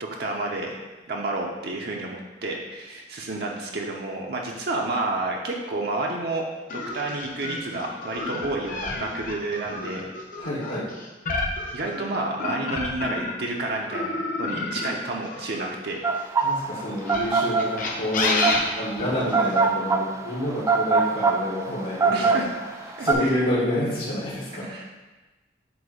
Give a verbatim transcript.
ドクターまで頑張ろうっていうふうに思って進んだんですけれども、まあ、実はまあ結構周りもドクターに行く率が割と多いような学部なんで、はいはい、意外とまあ周りのみんなが言ってるからみたいなのに近いかもしれなくて、なんですかその優秀な学校ななみたいなところみんなが東大行くから俺は東大行くそういうノリのやつじゃないですか。